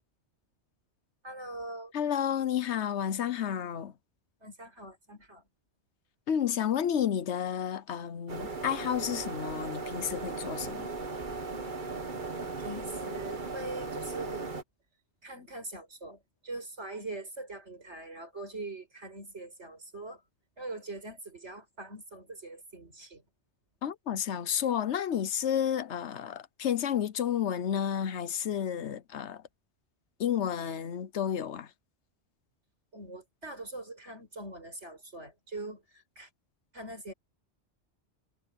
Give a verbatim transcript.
Hello，Hello，你好，晚上好。晚上好，晚上好。嗯，想问你，你的嗯爱好是什么？你平时会做什么？我平时会就是看看小说，就刷一些社交平台，然后过去看一些小说，因为我觉得这样子比较放松自己的心情。哦，小说，那你是呃偏向于中文呢，还是呃英文都有啊？哦我大多数都是看中文的小说，诶就看看那些